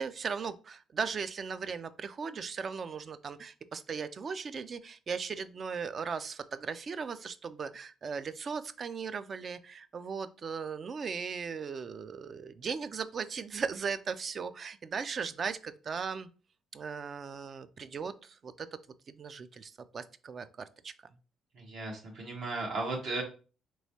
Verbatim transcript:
все равно, даже если на время приходишь, все равно нужно там и постоять в очереди, и очередной раз сфотографироваться, чтобы э, лицо отсканировали, вот, э, ну и э, денег заплатить за, за это все, и дальше ждать, когда э, придет вот этот вот вид на жительство, пластиковая карточка. Ясно, понимаю. А вот, э